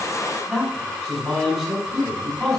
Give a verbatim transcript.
That is why I'm so here, because